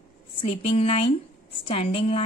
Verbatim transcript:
sleeping line, standing line.